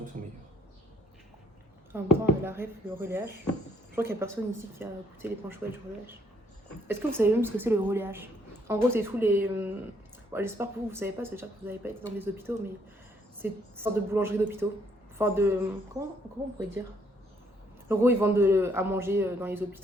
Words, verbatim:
sont meilleurs. En même temps, la ref, le reléage. Je crois qu'il n'y a personne ici qui a goûté les pains chauds et le reléage. Est-ce que vous savez même ce que c'est le reléage? En gros, c'est tous les... Bon, j'espère que vous ne savez pas, c'est-à-dire que vous n'avez pas été dans des hôpitaux, mais c'est une sorte de boulangerie d'hôpitaux. Enfin, de... Comment, comment on pourrait dire? En gros, ils vendent de... à manger dans les hôpitaux.